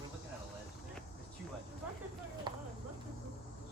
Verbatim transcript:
We're looking at a ledge. There's two ledges.